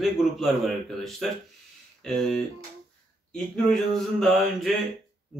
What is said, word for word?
gruplar var arkadaşlar. Ee, İlknur hocanızın daha önce